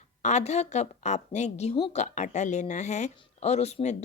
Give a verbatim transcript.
आधा कप आपने गेहूं का आटा लेना है और उसमें